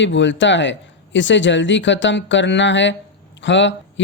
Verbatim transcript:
भूलता है, इसे जल्दी ख़त्म करना है। ह